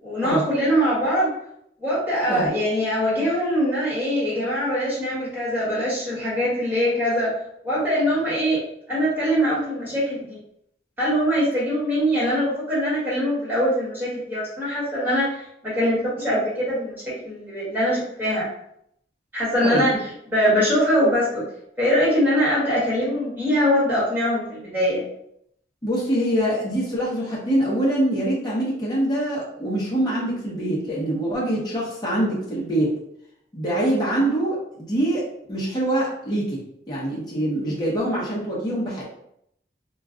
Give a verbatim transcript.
ونقعد كلنا مع بعض، وابدا اه يعني اواجههم ان انا ايه يا جماعه بلاش نعمل كذا، بلاش الحاجات اللي هي كذا. وابدا ان هم ايه انا اتكلم معاهم في المشاكل دي. هل هم يستجيبوا مني؟ يعني انا بفكر ان انا اكلمهم في الاول في المشاكل دي، اصل انا حاسه ان انا ما كلمتهمش قبل كده في المشاكل اللي اللي انا شايفاها. حاسه ان انا طيب ب- بشوفها وبسكت. فايه رايك ان انا ابدا اكلمهم بيها وابدا اقنعهم في البدايه؟ بصي، هي دي سلاح ذو حدين. اولا يا ريت تعملي الكلام ده ومش هم عندك في البيت، لان مواجهه شخص عندك في البيت بعيب عنده دي مش حلوه ليكي. يعني انت مش جايباهم عشان تواجهيهم بحاجه.